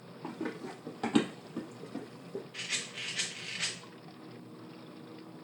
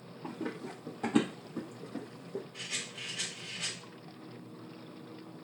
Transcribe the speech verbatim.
(no speech)